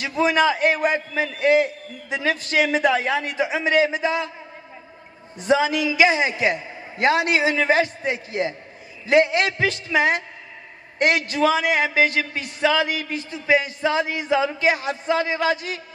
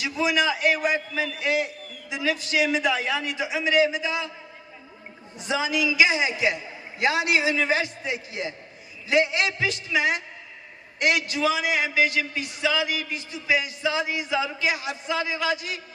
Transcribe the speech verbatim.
جبونا اي وقت من اي نفشي مدا يعني دو عمري مدا زانينجهك يعني انوستكيه لي اي پشتما اي جواني ام بيجم بیست سالي بیست و پنج سالي زاروكي هفت سالي راجي